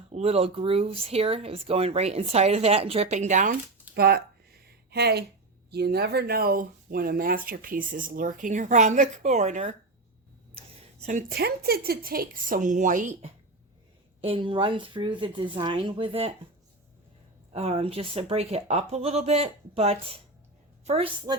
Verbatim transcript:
little grooves here. It was going right inside of that and dripping down. But hey, you never know when a masterpiece is lurking around the corner. So I'm tempted to take some white and run through the design with it. Um, just to break it up a little bit. But first, let's